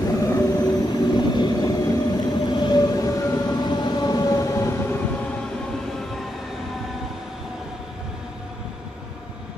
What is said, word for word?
(no speech)